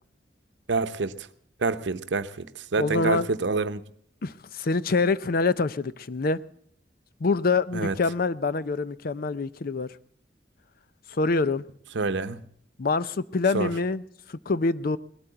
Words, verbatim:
Garfield. Garfield, Garfield. O Zaten zaman Garfield alırım. seni çeyrek finale taşıdık şimdi. Burada Evet. mükemmel, bana göre mükemmel bir ikili var. Soruyorum. Söyle. Marsupilami Sor. mi? Scooby-Doo.